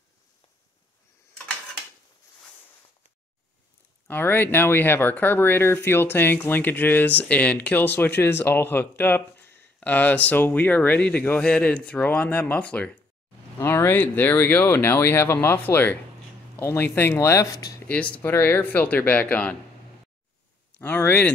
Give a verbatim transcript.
Alright, now we have our carburetor, fuel tank, linkages, and kill switches all hooked up. Uh, so we are ready to go ahead and throw on that muffler. Alright, there we go. Now we have a muffler. Only thing left is to put our air filter back on. Alright.